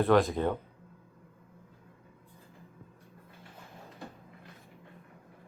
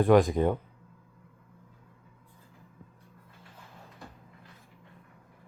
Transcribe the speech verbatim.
좋아하시게요.